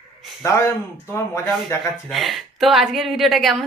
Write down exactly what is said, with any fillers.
দাঁড়াও তোমার মজা আমি দেখাচ্ছি। দাঁড়াও তো আজকের ভিডিওটা কেমন